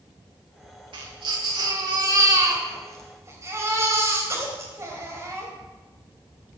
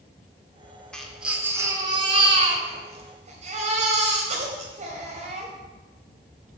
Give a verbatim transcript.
(no speech)